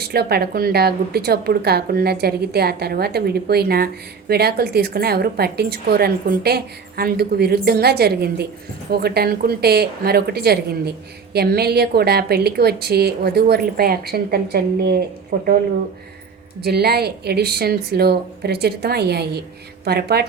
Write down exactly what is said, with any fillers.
లో పడకుండా గుట్టు చప్పుడు కాకుండా జరిగితే ఆ తర్వాత విడిపోయినా విడాకులు తీసుకున్నా ఎవరు పట్టించుకోరు అనుకుంటే అందుకు విరుద్ధంగా జరిగింది. ఒకటి అనుకుంటే మరొకటి జరిగింది. ఎమ్మెల్యే కూడా పెళ్లికి వచ్చి వధూవరులపై అక్షంతలు చల్లే ఫోటోలు జిల్లా ఎడిషన్స్లో ప్రచురితం అయ్యాయి. పొరపాటు